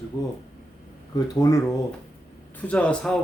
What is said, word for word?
그리고 그 돈으로 투자 사업